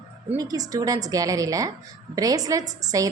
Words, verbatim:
இன்றைக்கி students கேலரியில் bracelets செய்ய